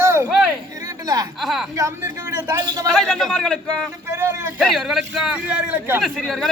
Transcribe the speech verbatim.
இருக்கட்டுல இங்க அமர்ந்திருக்கக்கூடிய தாய் தந்தமார்களுக்கும் பெரியவர்களுக்கும் சிறியவர்களுக்கும்